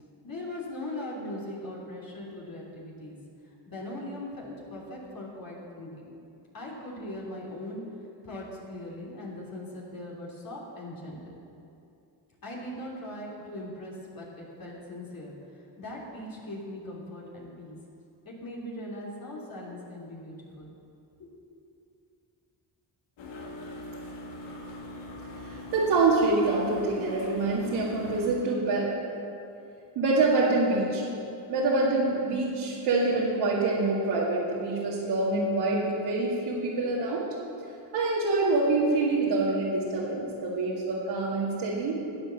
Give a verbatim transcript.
There was no loud music or pressure to do activities. Benolium felt perfect for quiet thinking. I could hear my own thoughts clearly, and the sunset there were soft and gentle. I did not try to impress, but it felt sincere. That beach gave me comfort and peace. It made me realize how silence can be beautiful. That sounds really comforting and it reminds me of a visit to Bel- Better Button Beach. Better Button Beach felt even quieter and more private. The beach was long and wide with very few people around. I enjoyed walking freely without any disturbance. The waves were calm and steady,